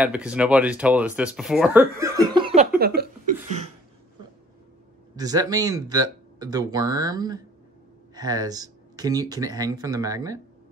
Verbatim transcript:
because nobody's told us this before. Does that mean the the worm has? Can you can it hang from the magnet?